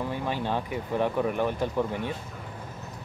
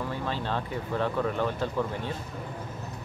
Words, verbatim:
No me imaginaba que fuera a correr la Vuelta al Porvenir.